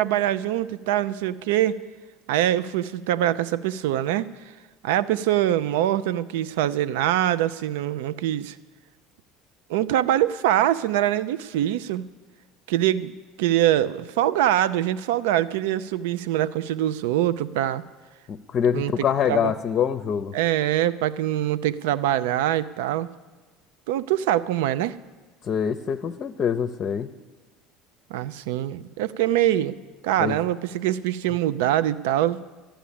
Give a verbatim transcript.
trabalhar junto e tal, não sei o quê. Aí eu fui, fui trabalhar com essa pessoa, né? Aí a pessoa morta não quis fazer nada, assim, não, não quis. Um trabalho fácil, não era nem difícil. Queria, queria folgado, gente folgado, queria subir em cima da costa dos outros pra Queria que não tu ter que carregasse, trabalhar. Assim, igual um jogo. É, pra que não ter que trabalhar e tal. Tu, tu sabe como é, né? Sei, sei, com certeza, sei. Assim, eu fiquei meio, caramba, eu pensei que esse bicho tinha mudado e tal.